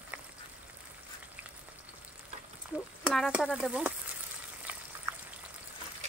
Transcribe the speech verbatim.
নাড়াচাড়া দেব।